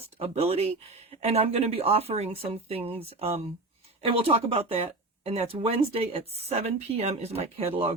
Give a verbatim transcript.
ability. And I'm going to be offering some things, um, and we'll talk about that. And that's Wednesday at seven p m is my catalog